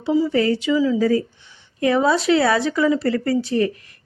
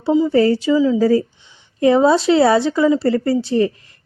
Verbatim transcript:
ధూపము వేయుచూనుండిరి. యోవాషు యాజకులను పిలిపించి,